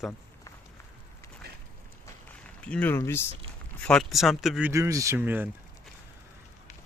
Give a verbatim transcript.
Allah'tan. Bilmiyorum, biz farklı semtte büyüdüğümüz için mi yani?